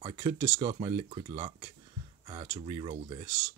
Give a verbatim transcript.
I could discard my Liquid Luck uh, to re-roll this,